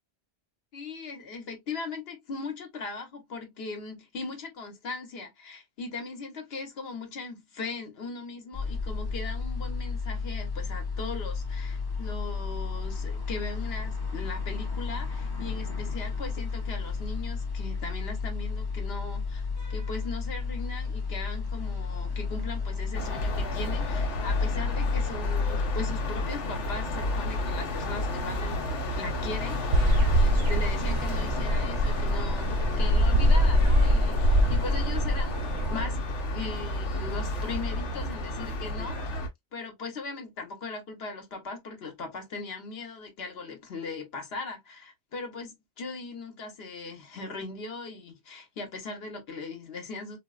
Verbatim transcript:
Sí, e- efectivamente, mucho trabajo porque mm, y mucha constancia. Y también siento que es como mucha en fe en uno mismo y como que da un buen mensaje pues a todos los los que ven las- la película y en especial pues siento que a los niños que también la están viendo que no que pues no se rindan y que hagan como que cumplan pues ese sueño que tienen a pesar de que su pues sus propios papás se supone que las personas que más la quieren este, le decían que no hiciera eso, que no, que lo olvidara, ¿no? Y, y pues ellos eran más eh, los primeritos en decir que no, pero pues obviamente tampoco era culpa de los papás porque los papás tenían miedo de que algo le, le pasara. Pero pues Judy nunca se rindió y, y a pesar de lo que le decían sus